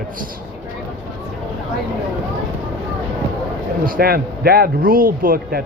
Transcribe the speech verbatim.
It's, I understand. Dad, rule book that